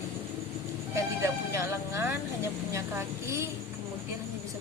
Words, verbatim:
yang tidak punya lengan, hanya punya kaki, kemudian hanya bisa